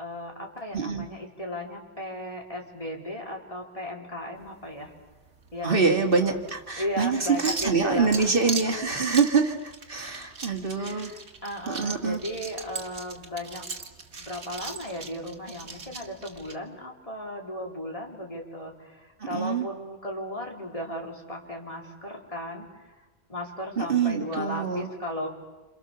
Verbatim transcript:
eee, apa ya Mhm. namanya, istilahnya P-S-B-B atau P-M-K-M apa ya, Oh yang iya ya, banyak iya banyak banyak singkatan ya istilah. Indonesia ini ya. Aduh, Heeh, heeh heeh. jadi, eee, banyak berapa lama ya di rumah ya, mungkin ada sebulan apa dua bulan begitu. Mhm. Kalaupun keluar juga harus pakai masker kan, masker sampai Mhm, dua lapis betul. kalau